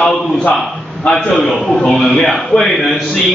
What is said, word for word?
高度上，它就有不同能量，未能适应。